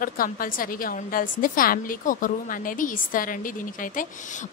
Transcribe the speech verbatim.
అక్కడ కంపల్సరీగా ఉండాల్సింది. ఫ్యామిలీకి ఒక రూమ్ అనేది ఇస్తారండి దీనికైతే.